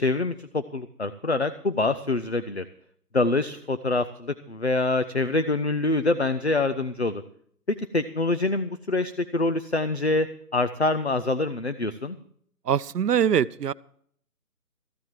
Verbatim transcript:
Çevrim içi topluluklar kurarak bu bağ sürdürebilir. Dalış, fotoğrafçılık veya çevre gönüllülüğü de bence yardımcı olur. Peki teknolojinin bu süreçteki rolü sence artar mı, azalır mı? Ne diyorsun? Aslında evet. Ya